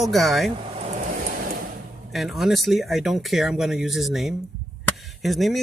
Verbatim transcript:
guy, and honestly I don't care. I'm gonna use his name. His name is